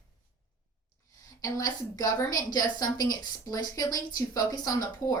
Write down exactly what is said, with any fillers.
Unless government does something explicitly to focus on the poor,